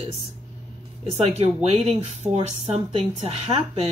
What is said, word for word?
It's like you're waiting for something to happen.